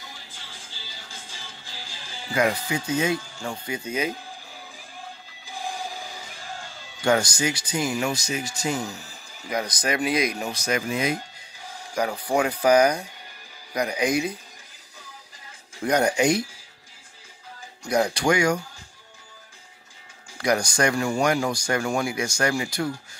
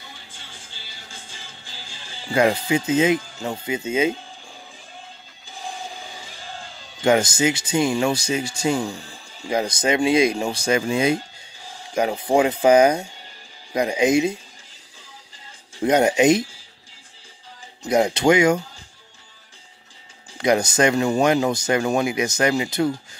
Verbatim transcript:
Got a fifty-eight, no fifty-eight. Got a sixteen, no sixteen. Got a seventy-eight, no seventy-eight. Got a forty-five. Got an eighty. We got an eight. Got a twelve. Got a seventy-one, no seventy-one. Need that seventy-two.